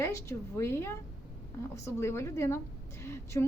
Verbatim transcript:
те, що ви особлива людина. Чому